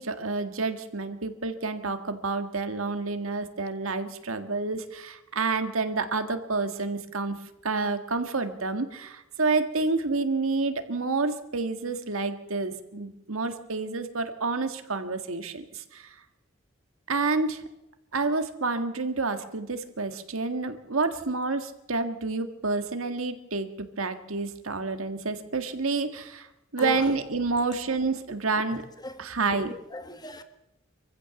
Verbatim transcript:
ju- uh, judgment. People can talk about their loneliness, their life struggles, and then the other persons comf- uh, comfort them. So I think we need more spaces like this, more spaces for honest conversations. And I was wondering to ask you this question: what small step do you personally take to practice tolerance, especially when emotions run high?